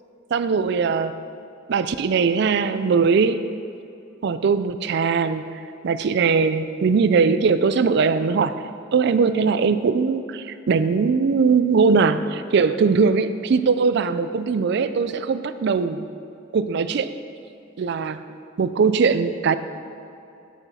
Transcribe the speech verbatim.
Xong rồi ờ, bà chị này ra mới hỏi tôi một tràng. Bà chị này mới nhìn thấy kiểu tôi sắp bực rồi mới hỏi: ơ em ơi, thế là em cũng đánh gôn à? Kiểu thường thường ấy, khi tôi vào một công ty mới ấy, tôi sẽ không bắt đầu cuộc nói chuyện là một câu chuyện cá